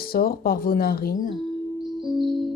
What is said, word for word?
sort par vos narines.